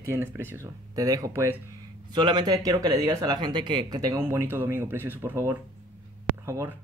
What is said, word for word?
tienes, precioso. Te dejo, pues. Solamente quiero que le digas a la gente que, que tenga un bonito domingo, precioso, por favor. Por favor.